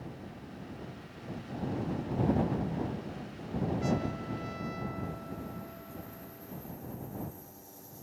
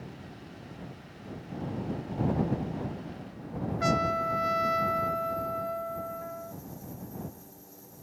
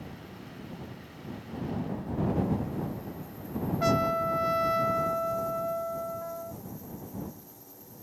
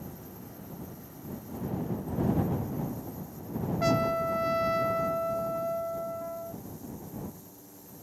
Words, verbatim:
(no speech)